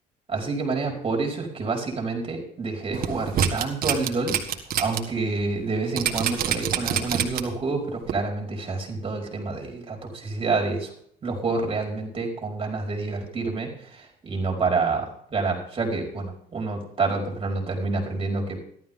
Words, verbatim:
Así que Marea, por eso es que básicamente dejé de jugar tanto al LOL, aunque de vez en cuando por ahí con algún amigo lo juego, pero claramente ya sin todo el tema de la toxicidad y eso. Lo juego realmente con ganas de divertirme y no para ganar, ya que, bueno, uno tarde o temprano termina aprendiendo que